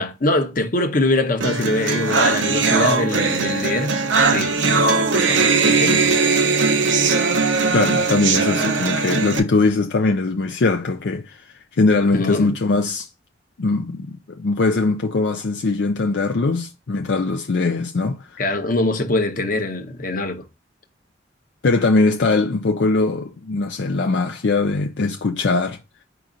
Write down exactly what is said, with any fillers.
No, te juro que lo hubiera captado si lo hubiera ido a la velocidad del, del leer. Claro, también es eso, como que lo que tú dices también es muy cierto, que generalmente es Ujú. mucho más, mm, puede ser un poco más sencillo entenderlos mientras los lees, ¿no? Claro, uno no se puede detener en, en algo. Pero también está el- un poco lo, no sé, la magia de, de escuchar.